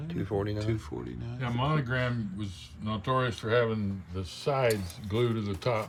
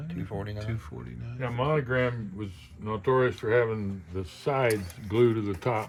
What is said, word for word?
two forty-nine. two forty-nine. Now, Monogram was notorious for having the sides glued to the top.